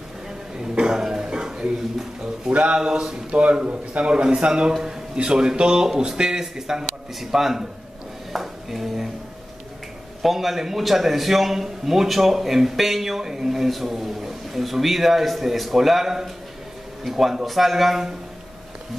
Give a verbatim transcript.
el, el, los jurados y todos los que están organizando, y sobre todo ustedes que están participando. Eh, pónganle mucha atención, mucho empeño en, en, su, en su vida este, escolar, y cuando salgan